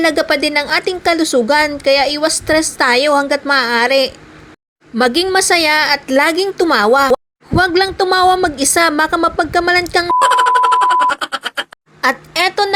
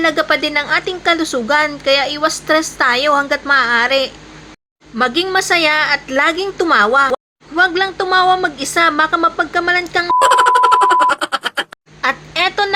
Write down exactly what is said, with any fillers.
Halaga pa din ang ating kalusugan, kaya iwas stress tayo hanggat maaari. Maging masaya at laging tumawa. Huwag lang tumawa mag-isa, baka mapagkamalan kang... At eto na